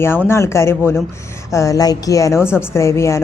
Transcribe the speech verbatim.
അറിയാവുന്ന ആൾക്കാരെ പോലും ലൈക്ക് ചെയ്യാനോ സബ്സ്ക്രൈബ് ചെയ്യാനോ